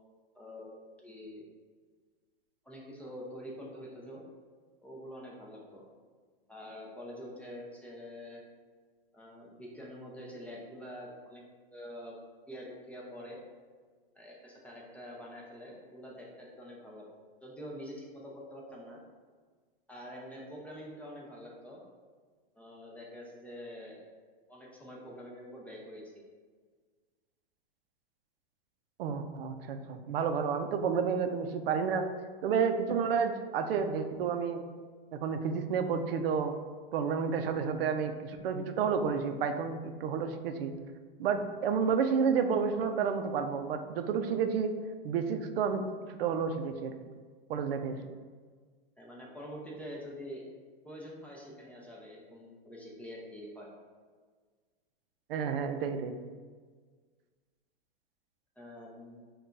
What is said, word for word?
আহ, কি অনেক কিছু তৈরি করতে হইতো যে, ওগুলো অনেক ভালো লাগতো। আর কলেজে উঠে হচ্ছে আহ বিজ্ঞানের মধ্যে যে ল্যাব গুলা অনেক আহ, ক্রিয়া ক্রিয়া করে, একটা সাথে আরেকটা বানায় ফেলে, ওগুলা দেখতে আর কি অনেক ভালো লাগতো, যদিও নিজে ঠিক মতো করতে পারতাম না। আর এমনি প্রোগ্রামিংটা অনেক ভালো লাগতো। আহ দেখা যাচ্ছে যে অনেক সময় প্রোগ্রামিং এর উপর ব্যয় করেছি। ও আচ্ছা আচ্ছা, ভালো ভালো। আমি তো প্রোগ্রামিং এত বেশি পারি না, তবে কিছু নলেজ আছে, যেহেতু আমি এখন ফিজিক্স নিয়ে পড়ছি। তো প্রোগ্রামিংটার সাথে সাথে আমি কিছুটা কিছুটা হলেও করেছি, পাইথন একটু হলেও শিখেছি। বাট এমন ভাবে শিখিনি যে প্রফেশনাল তার মতো পারবো, বাট যতটুকু শিখেছি বেসিক্স তো আমি কিছুটা হলেও শিখেছি আর কি, কলেজ লাইফে এসে। হ্যাঁ, মানে পরবর্তীতে যদি প্রয়োজন হয় শিখে নেওয়া যাবে, এরকম করে শিখলে আর কি হয়। হ্যাঁ হ্যাঁ, এটাই এটাই।